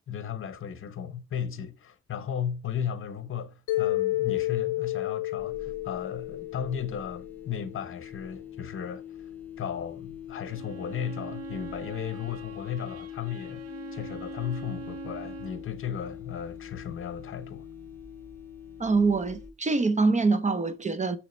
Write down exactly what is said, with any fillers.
对他们来说也是种慰藉。然后我就想问，如果嗯你是想要找呃当地的另一半，还是就是找还是从国内找另一半？因为如果从国内找的话，他们也牵扯到他们父母会过来，你对这个呃持什么样的态度？呃，我这一方面的话，我觉得